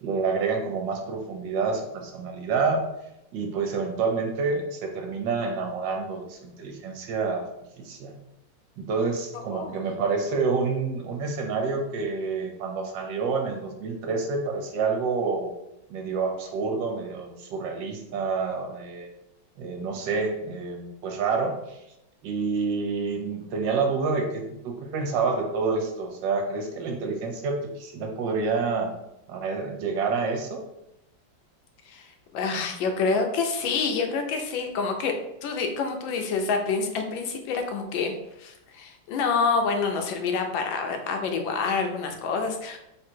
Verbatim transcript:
le agregan como más profundidad a su personalidad y pues eventualmente se termina enamorando de su inteligencia artificial. Entonces, como que me parece un, un escenario que cuando salió en el dos mil trece parecía algo medio absurdo, medio surrealista, eh, eh, no sé, eh, pues raro. Y tenía la duda de que tú qué pensabas de todo esto. O sea, ¿crees que la inteligencia artificial podría a ver, llegar a eso? Ah, Yo creo que sí, yo creo que sí. Como que tú, di- como tú dices, al, prin- al principio era como que, no, bueno, nos servirá para averiguar algunas cosas,